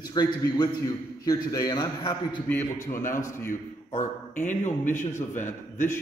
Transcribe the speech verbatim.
It's great to be with you here today, and I'm happy to be able to announce to you our annual missions event this year.